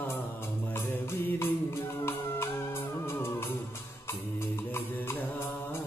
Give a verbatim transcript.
താമര വിരിഞ്ഞു നീലജലാ